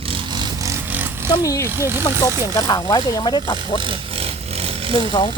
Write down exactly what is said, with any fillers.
ก็มีอีกที่บางตัวเปลี่ยนกระถางไว้แต่ยังไม่ได้ตัดพดเนี่ยหนึ่งสอง